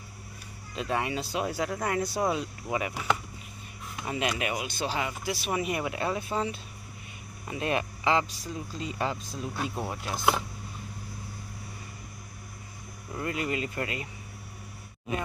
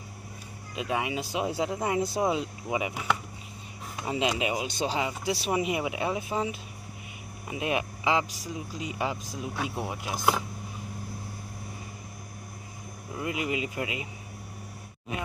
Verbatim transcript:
the dinosaur. Is that a dinosaur or whatever? And then they also have this one here with the elephant, and they are absolutely absolutely gorgeous. Really really pretty.